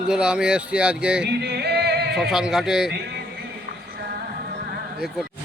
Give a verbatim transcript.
বন্ধুরা, আমি এসছি আজকে শ্মশান ঘাটে